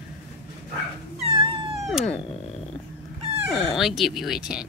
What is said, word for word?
Oh, I give you a ten.